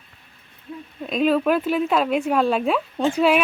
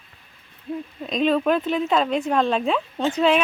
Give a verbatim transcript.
এগুলো উপরে তুলে দিই, তার বেশি ভালো লাগছে। মুচি হয়ে